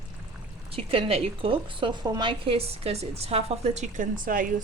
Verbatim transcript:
chicken that you cook. So for my case, because it's half of the chicken, so I use